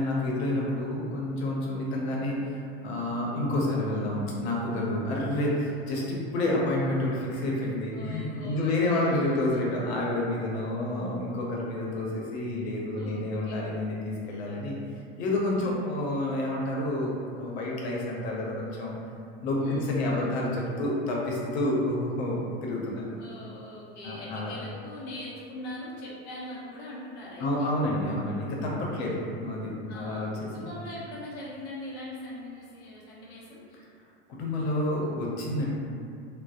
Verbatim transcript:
నాకు ఎదురైనప్పుడు కొంచెం సున్నితంగానే ఆహ్, ఇంకోసారి వెళ్దాం. నాకు కుదరదు. అర్రె! జస్ట్ ఇప్పుడే అపాయింట్‌మెంట్ ఒకటి ఫిక్స్ అయిపోయింది. ఇంక వేరే వాళ్ళ మీదకి తోసేయటం. ఆవిడ మీదనో, ఇంకొకరి మీద తోసేసి లేదు నేనే ఉండాలి, నేనే తీసుకెళ్ళాలని ఏదో కొంచెం ఆహ్, ఏమంటారు వైట్ లైస్ అంటారు కదా! కొంచెం నొప్పించని అబద్ధాలు చెప్తూ, తప్పిస్తూ తిరుగుతున్నాను. ఓకే. ఆ! అలా. ఎట్టకేలకు నేర్చుకున్నారు, చెప్పారు అని కూడా అవు అంటున్నారయితే. అవునండి. అవునండి. ఇంక తప్పట్లేదు. అది అలా ఆహా! ఆలోచించి. కుటుంబంలో ఎప్పుడన్నా జరిగిందండి ఇలాంటి సన్నివేసి సన్నివేశం? కుటుంబంలో వచ్చిందండి.